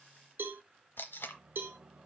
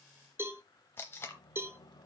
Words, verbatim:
(no speech)